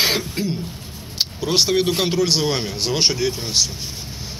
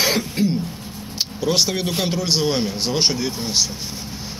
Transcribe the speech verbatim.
Просто веду контроль за вами, за вашей деятельностью.